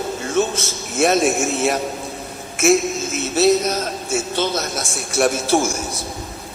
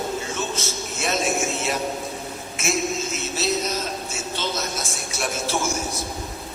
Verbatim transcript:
luz y alegría que libera de todas las esclavitudes.